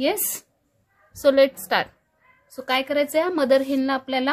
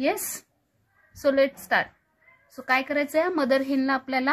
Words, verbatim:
Yes. So let start. सो काय करायचं आहे, मदर हेनला आपल्याला